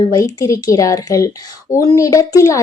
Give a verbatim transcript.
வைத்திருக்கிறார்கள். உன்னிடத்தில்